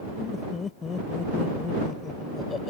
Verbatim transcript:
(no speech)